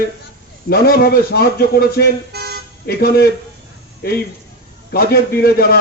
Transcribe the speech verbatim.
নানাভাবে সাহায্য করেছেন। এখানে এই কাজের দিনে যারা